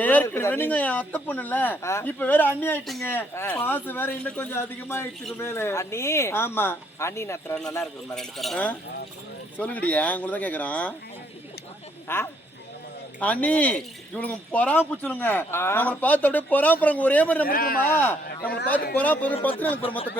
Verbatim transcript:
ஏற்கனவே நீங்க அத்தை பொண்ணுல இப்ப வேற அண்ணி ஆயிட்டீங்க. பாசம் வேற இன்னும் கொஞ்சம் அதிகமா ஆயிடுச்சு மேல. அண்ணி ஆமா அண்ணி நத்திர நல்லா இருக்கு ரெண்டு பேரும். சொல்லுங்கடியா உங்களை தான் கேக்குறான். அண்ணி இவனுக்கு பொறாம பூச்சுருங்க. நம்மளை பார்த்து அப்படியே பொறாப்புறாங்க. ஒரே மாதிரி நம்ம இருக்குமா நம்மளை பார்த்து பொறாப்பு பத்து நாளுக்கு மொத்த